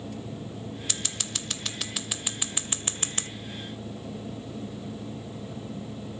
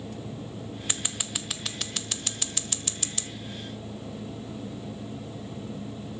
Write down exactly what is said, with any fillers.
(no speech)